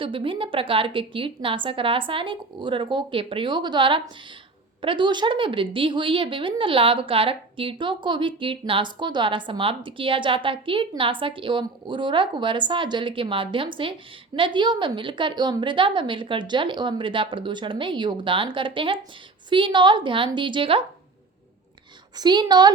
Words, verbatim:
तो विभिन्न प्रकार के कीटनाशक रासायनिक उर्वरकों के प्रयोग द्वारा प्रदूषण में वृद्धि हुई है। विभिन्न लाभकारक कीटों को भी कीटनाशकों द्वारा समाप्त किया जाता है। कीटनाशक एवं उर्वरक वर्षा जल के माध्यम से नदियों में मिलकर एवं मृदा में मिलकर जल एवं मृदा प्रदूषण में योगदान करते हैं। फिनॉल, ध्यान दीजिएगा, फिनॉल